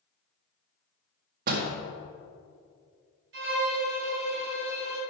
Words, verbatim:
(no speech)